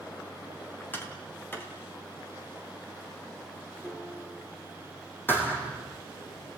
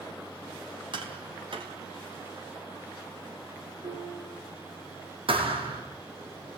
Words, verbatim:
(no speech)